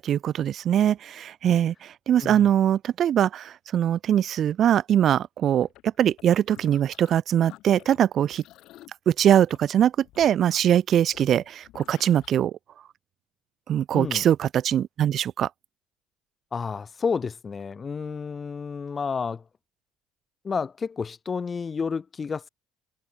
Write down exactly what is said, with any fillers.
ていうことですね。ええ、でも、すあうん。の、例えば、その、テニスは今、こう、やっぱりやる時には人が集まって、ただこう、ひ打ち合うとかじゃなくって、ま、試合形式で、こう、勝ち負けをうん、こう、うん。競う形なんでしょうか？ああ、そうですね。うーん、まあ、まあ、結構人による気がす